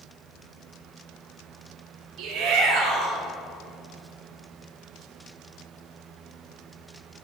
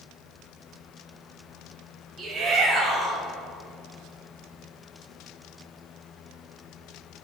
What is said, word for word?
(no speech)